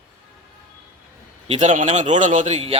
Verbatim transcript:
ಈ ಥರ ಮನೆ ಮೇಲೆ ರೋಡಲ್ಲಿ ಹೋದರೆ